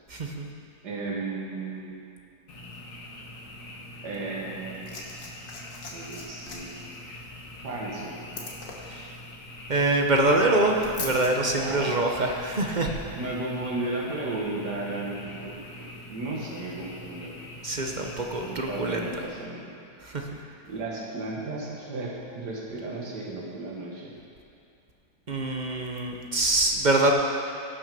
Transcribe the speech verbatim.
Ehm, eh, Questi. Quali sono? Eh, verdadero, verdadero siempre es roja. Me confunde la pregunta. No se me confunde. Sí, está un poco truculenta. Las plantas re- respiran oxígeno por la noche. Mm, s- ¿verdad?